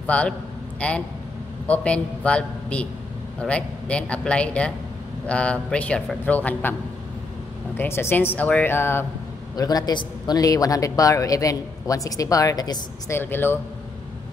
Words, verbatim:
valve and open valve B. Alright, then apply the uh, pressure for through hand pump. Okay, so since our uh, we're gonna test only one hundred bar or even one sixty bar, that is still below